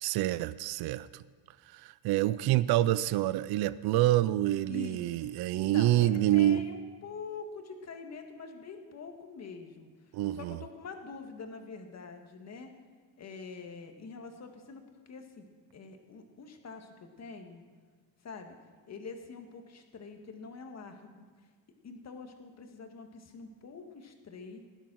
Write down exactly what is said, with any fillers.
Certo, certo. É, o quintal da senhora, ele é plano, ele é Então, ele tem um íngreme? pouco de caimento, mas bem pouco mesmo. Só que eu tô com Uhum. uma dúvida, na verdade, né? É, em relação à piscina, porque assim, é, o, o espaço que eu tenho, sabe? Ele é assim um pouco estreito, ele não é largo. Então, eu acho que eu vou precisar de uma piscina um pouco estreita